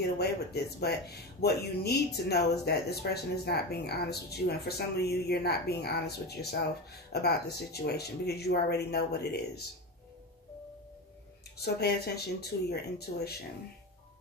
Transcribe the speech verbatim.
get away with this. But what you need to know is that this person is not being honest with you, and for some of you, you're not being honest with yourself about the situation because you already know what it is. So pay attention to your intuition.